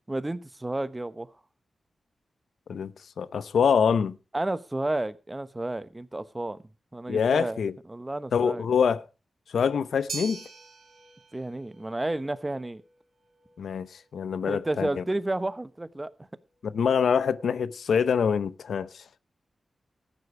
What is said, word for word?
مدينة السوهاج يابا. مدينة الص- أسوان. انا السوهاج، انا سوهاج، انت اسوان. انا يا جبتها أخي، والله، انا طب سوهاج. هو سوهاج ما فيهاش نيل؟ فيها نيل، ما انا قايل انها فيها نيل. ماشي، يلا بلد انت قلت تانية. لي فيها بحر، قلت لك لا. ما دماغنا راحت ناحية الصعيد أنا وأنت، ماشي.